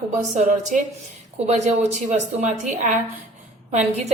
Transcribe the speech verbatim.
ખૂબ જ સરળ છે, ખૂબ જ ઓછી વસ્તુમાંથી આ વાનગી